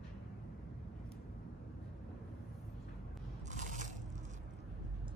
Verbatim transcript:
(no speech)